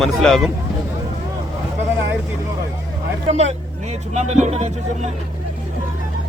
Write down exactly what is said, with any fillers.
മനസ്സിലാകും.